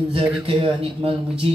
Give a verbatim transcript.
ذلك يا نعم المجيب